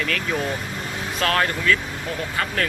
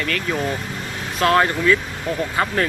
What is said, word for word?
มิกอยู่ซอยสุขุมวิทหกสิบหกทับหนึ่ง